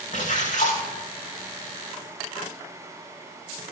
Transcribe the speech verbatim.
(no speech)